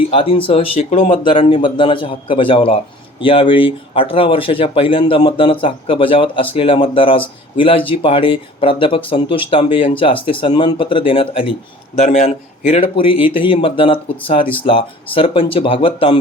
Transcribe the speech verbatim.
आदींसह शेकडो मतदारांनी मतदानाचा हक्क बजावला। यावेळी अठरा वर्षाच्या पहिल्यांदा मतदानाचा हक्क बजावत असलेल्या मतदारास विलासजी पहाडे, प्राध्यापक संतोष तांबे यांच्या हस्ते सन्मानपत्र देण्यात आली। दरम्यान हिरडपुरी येथेही मतदानात उत्साह दिसला। सरपंच भागवत तांबे